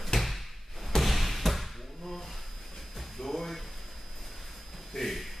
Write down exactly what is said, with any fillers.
uno, due, tre.